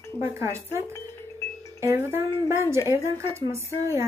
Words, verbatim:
bakarsak evden bence evden kaçması yani